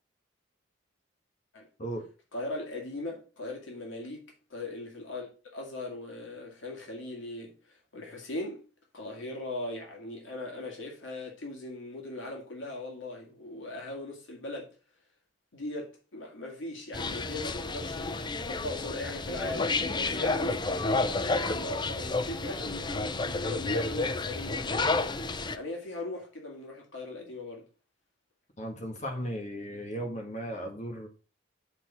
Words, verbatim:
يعني قول. القاهرة القديمة، قاهرة المماليك، القاهرة اللي في الأ- الأزهر وخان الخليلي والحسين. القاهرة يعني أنا أنا شايفها توزن مدن العالم كلها والله، وأهاوي نص البلد ديت ما ما فيش يعني، ما هي ما تقدرش تروح أي أقصر أي حاجة في ما العالم. ci, ci siamo, ne guarda, cacchio, ma sta cadendo di vedere, non ci sono. يعني هي فيها روح كده من روح القاهرة القديمة برضه. تنصحني يوما ما أزور